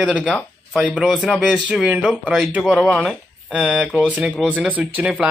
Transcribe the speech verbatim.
ചെയ്തെടുക്കാം. ഫൈബ്രോസിനെ അപേക്ഷിച്ച് വീണ്ടും റേറ്റ് കുറവാണ്. ക്രോസിന് ക്രോസിന്റെ സ്വിച്ചിന്